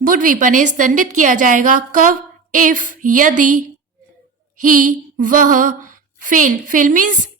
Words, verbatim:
Would be punish दंडित किया जाएगा। कब? इफ यदि, ही वह, फेल फेल मीन्स